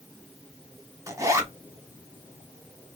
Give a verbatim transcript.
(no speech)